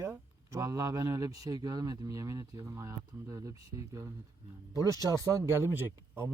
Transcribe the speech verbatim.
ya. Çok... Vallahi ben öyle bir şey görmedim, yemin ediyorum hayatımda öyle bir şey görmedim yani. Polis çağırsan gelmeyecek.